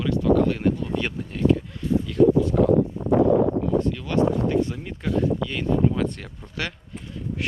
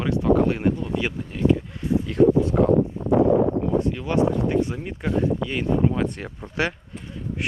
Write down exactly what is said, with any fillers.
Товариство Калини, ну, об'єднання, яке їх випускало. Ось. І власне в тих замітках є інформація про те,